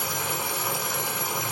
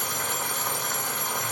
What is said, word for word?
(no speech)